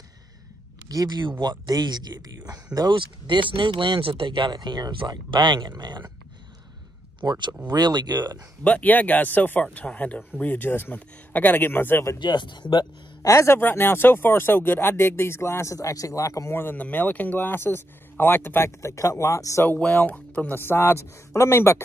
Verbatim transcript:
give you what these give you. Those, this new lens that they got in here is like banging, man. Works really good. But yeah, guys, so far, I had to readjustment. I got to get myself adjusted. But as of right now, so far, so good. I dig these glasses. I actually like them more than the Milliken glasses. I like the fact that they cut light so well from the sides. What I mean by